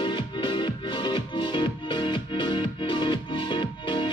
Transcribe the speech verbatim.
(no speech)